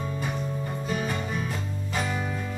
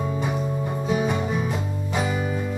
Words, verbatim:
(no speech)